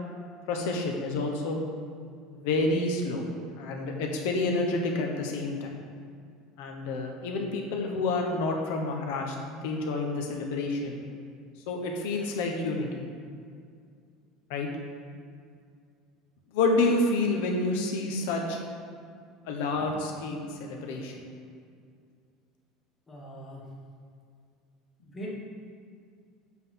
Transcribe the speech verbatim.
procession is also very slow, and it's very energetic at the same time. And uh, even people who are not from Maharashtra, they join the celebration, so it feels like unity, right? What do you feel when you see such a large scale celebration? Uh, wait,